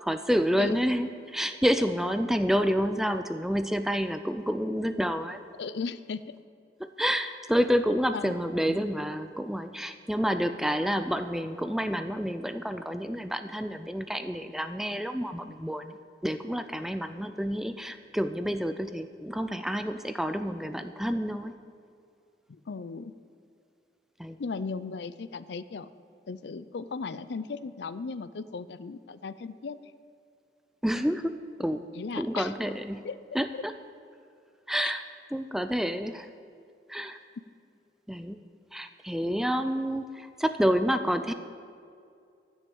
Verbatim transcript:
khó xử luôn ấy. Nhỡ chúng nó thành đôi thì không sao, mà chúng nó mà chia tay là cũng cũng nhức đầu ấy. tôi tôi cũng gặp trường hợp đấy rồi mà cũng ấy, nhưng mà được cái là bọn mình cũng may mắn, bọn mình vẫn còn có những người bạn thân ở bên cạnh để lắng nghe lúc mà bọn mình buồn ấy. Đấy cũng là cái may mắn mà tôi nghĩ, kiểu như bây giờ tôi thấy cũng không phải ai cũng sẽ có được một người bạn thân đâu ấy. Ừ. Đấy. Nhưng mà nhiều người tôi cảm thấy kiểu thực sự cũng không phải là thân thiết lắm, nhưng mà cứ cố gắng tỏ ra thân thiết ấy. Ừ, ý là cũng có thể. Cũng có thể. Đấy. Thế um, sắp tới mà có thể